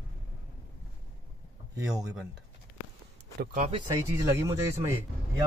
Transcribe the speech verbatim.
ये हो गई बंद। तो काफी सही चीज लगी मुझे इसमें ये।